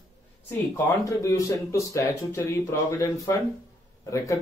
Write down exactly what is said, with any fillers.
See, contribution to statutory provident fund, recognition